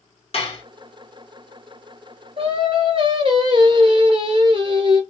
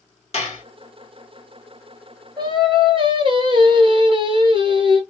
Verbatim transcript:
(no speech)